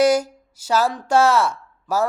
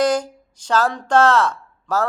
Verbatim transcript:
Shanta.